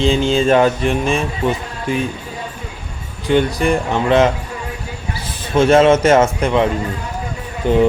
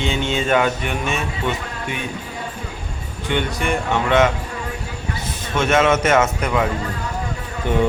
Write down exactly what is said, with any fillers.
নিয়ে নিয়ে যাওয়ার জন্যে প্রস্তুতি চলছে। আমরা সোজা রথে আসতে পারিনি, তো